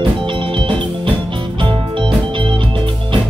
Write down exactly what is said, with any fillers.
(no speech)